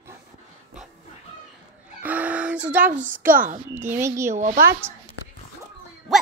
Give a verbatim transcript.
Ah, the dog's gone. Did he make you a robot?